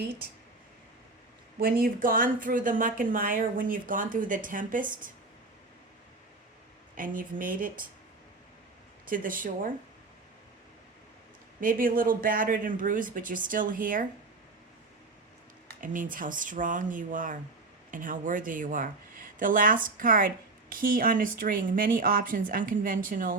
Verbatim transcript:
when you've gone through the muck and mire, when you've gone through the tempest, and you've made it to the shore. Maybe a little battered and bruised, but you're still here. It means how strong you are and how worthy you are. The last card, key on a string, many options, unconventional.